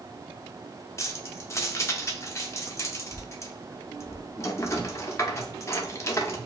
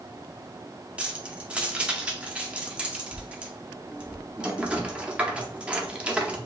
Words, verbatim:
(no speech)